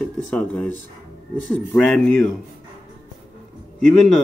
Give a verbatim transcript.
Check this out, guys. This is brand new. Even the